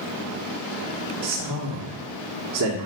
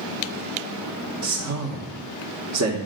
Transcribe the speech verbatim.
So, said